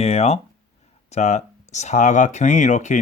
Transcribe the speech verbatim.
이에요. 자, 사각형이 이렇게